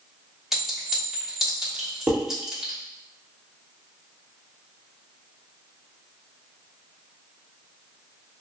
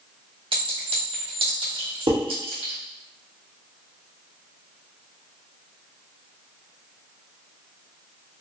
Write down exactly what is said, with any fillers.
(no speech)